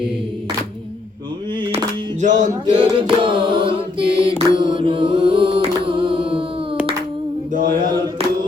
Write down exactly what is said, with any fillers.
তুমি যন্ত্রের যন্ত্রী গুরু দয়াল।